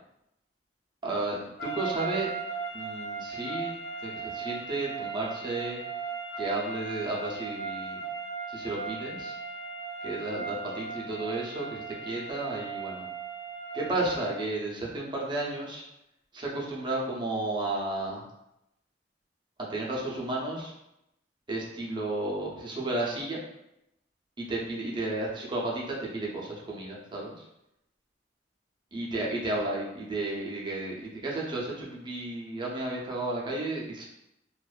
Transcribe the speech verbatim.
Ah, truco sabe, mm, sí, de que se siente tumbarse, que hable, habla si, si se lo pides, que la- las patitas y todo eso, que esté quieta y bueno. ¿Qué pasa? Que desde hace un par de años se ha acostumbrado como a, a tener rasgos humanos, estilo, se sube a la silla y te pide, y te hace así con la patita, te pide cosas, comida, ¿sabes? Y te, y te habla y, y te, y de que, y de, ¿qué has hecho? ¿Has hecho pipí? ¿Has meado y has cagado en la calle? Y,